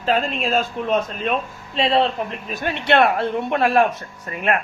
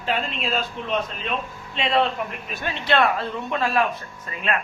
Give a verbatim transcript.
அதாவது நீங்கள் ஏதாவது ஸ்கூல் வாசல்லையோ இல்லை ஏதாவது ஒரு பப்ளிக் பிளேஸ்ல நிற்கலாம். அது ரொம்ப நல்ல ஆப்ஷன். சரிங்களா?